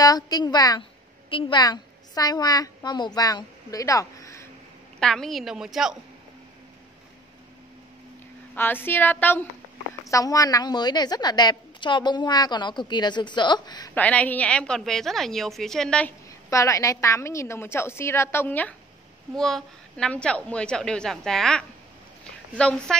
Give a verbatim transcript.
Kinh vàng, kinh vàng, sai hoa, hoa màu vàng, lưỡi đỏ, tám mươi nghìn đồng một chậu. à, Siraton, dòng hoa nắng mới này rất là đẹp, cho bông hoa của nó cực kỳ là rực rỡ. Loại này thì nhà em còn về rất là nhiều phía trên đây. Và loại này tám mươi nghìn đồng một chậu Siraton nhá. Mua năm chậu, mười chậu đều giảm giá. Rồng xanh